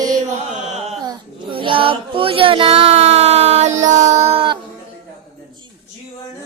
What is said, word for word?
तुझ्या पूजनाला